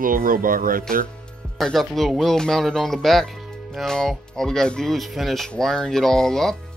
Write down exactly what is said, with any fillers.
Little robot right there. I got the little wheel mounted on the back. Now all we got to do is finish wiring it all up.